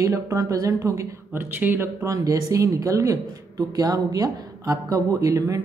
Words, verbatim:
electron present होंगे और छः इलेक्ट्रॉन जैसे ही निकल गए तो क्या हो गया आपका वो एलिमेंट